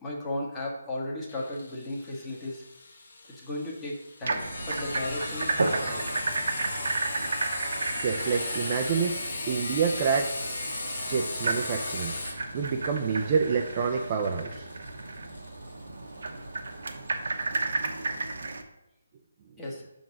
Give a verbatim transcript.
My cron app already started building facilities. It's going to take time, but the direction is right. Yes, like imagine if India cracks chips manufacturing, will become major electronic powerhouse. Yes,